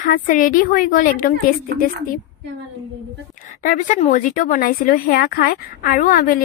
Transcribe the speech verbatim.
সাজ ৰেডি হৈ গ'ল একদম টেষ্টি টেষ্টি। তাৰপিছত মজিটো বনাইছিলোঁ, সেয়া খাই আৰু আবেলি